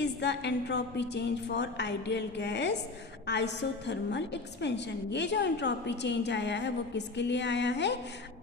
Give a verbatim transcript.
is the entropy change for ideal gas isothermal expansion। ये जो entropy change आया है वो किसके लिए आया है?